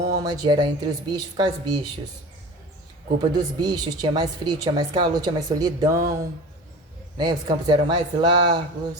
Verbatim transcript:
nômade, era entre os bichos com os bichos. Culpa dos bichos, tinha mais frio, tinha mais calor, tinha mais solidão, né? Os campos eram mais largos.